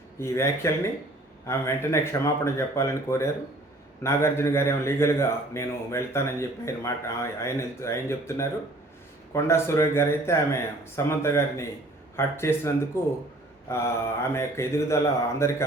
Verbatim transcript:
ఈ వ్యాఖ్యల్ని ఆమె వెంటనే క్షమాపణ చెప్పాలని కోరారు. నాగార్జున గారు ఏమో లీగల్గా నేను వెళ్తానని చెప్పి ఆయన మాట ఆయన ఆయన చెప్తున్నారు. కొండా సురేఖ గారు అయితే ఆమె సమంత గారిని హట్ చేసినందుకు ఆమె యొక్క ఎదుగుదల అందరికీ